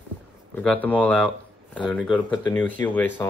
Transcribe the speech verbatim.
We got them all out, and then we go to put the new heel base on.